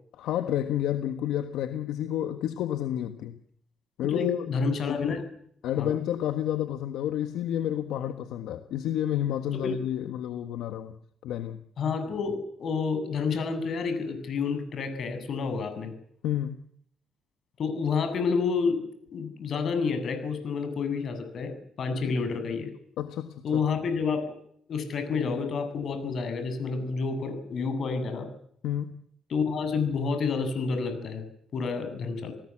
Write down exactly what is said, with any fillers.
हाँ ट्रैकिंग यार, बिल्कुल यार, ट्रैकिंग किसी को किसको पसंद नहीं होती। मेरे मतलब एक धर्मशाला में ना। को हाँ। एडवेंचर काफी ज्यादा पसंद है, और इसीलिए मेरे को पहाड़ पसंद है, इसीलिए मैं हिमाचल तो जाने फिर की मतलब वो बना रहा हूँ प्लानिंग। हाँ तो वो धर्मशाला में तो यार एक त्रिउंड ट्रैक है, सुना होगा आपने। हम्म। तो वहां पे मतलब वो ज्यादा नहीं है ट्रैक, उसमें मतलब कोई भी जा सकता है, पाँच छः किलोमीटर का ही है। अच्छा अच्छा तो अच्छा। वहां पे जब आप उस ट्रैक में जाओगे तो आपको बहुत मजा आएगा, जैसे मतलब जो ऊपर व्यू पॉइंट है ना, हम्म। तो वहां से बहुत ही ज्यादा सुंदर लगता है पूरा धर्मशाला।